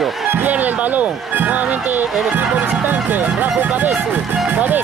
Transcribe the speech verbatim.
Pierde el balón. Nuevamente el equipo visitante. Rafa Cabezo. Cabezo.